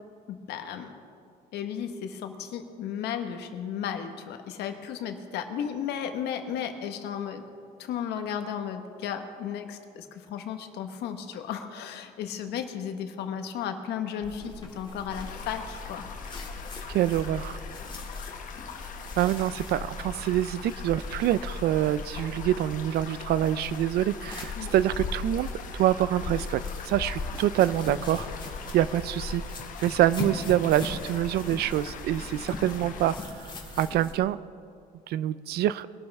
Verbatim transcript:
Bam et lui, il s'est senti mal de chez mal, tu vois? Il savait plus où se mettre, il était là: «Oui, mais mais mais» et j'étais en mode tout le monde le regardait en mode: «Gars, next, parce que franchement, tu t'enfonces», tu vois? Et ce mec, il faisait des formations à plein de jeunes filles qui étaient encore à la fac, quoi. Quelle horreur. Ah oui, non, c'est pas enfin, c'est des idées qui doivent plus être, heu, divulguées dans l'univers du travail, je suis désolée. C'est-à-dire que tout le monde doit avoir un dress code. Ça, je suis totalement d'accord, il y a pas de souci. Mais c'est à nous aussi d'avoir la juste mesure des choses et c'est certainement pas à quelqu'un de nous dire